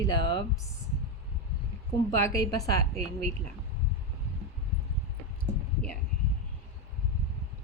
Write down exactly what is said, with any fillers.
loves. Kung bagay ba sa atin. Wait lang. Yan.